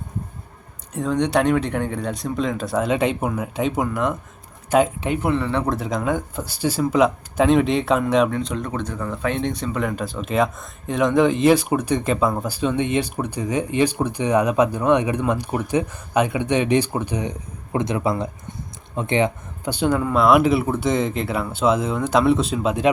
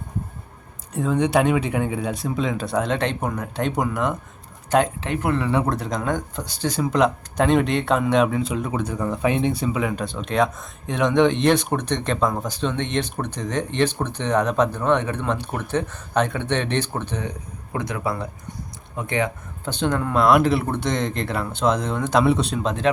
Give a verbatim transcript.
இது வந்து தனி வட்டி கணக்கெடுத்தல் சிம்பிள் இன்ட்ரெஸ்ட். அதில் டைப் ஒன்று டைப் ஒன்னா டை டைப் ஒன்று என்ன கொடுத்துருக்காங்கன்னா ஃபஸ்ட்டு சிம்பிளாக தனி வட்டியை காண்க அப்படின்னு சொல்லிட்டு கொடுத்துருக்காங்க. Finding simple interest. ஓகேயா, இதில் வந்து இயர்ஸ் கொடுத்து கேட்பாங்க. ஃபஸ்ட்டு வந்து இயர்ஸ் கொடுத்தது இயர்ஸ் கொடுத்து அதை பார்த்துருவோம். அதுக்கடுத்து மந்த் கொடுத்து அதுக்கடுத்து டேஸ் கொடுத்து கொடுத்துருப்பாங்க. ஓகேயா, ஃபஸ்ட்டு வந்து நம்ம ஆண்டுகள் கொடுத்து கேட்குறாங்க. ஸோ அது வந்து தமிழ் கொஸ்டின் பார்த்துட்டு